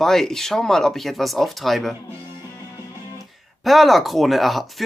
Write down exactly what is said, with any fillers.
bei. Ich schau mal, ob ich etwas auftreibe. Perlakrone erhalten.